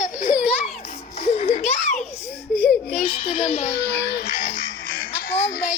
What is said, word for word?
Guys! Guys! Guys, ito naman. Ako versus